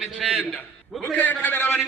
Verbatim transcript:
Icenda. Bukeye kabera bari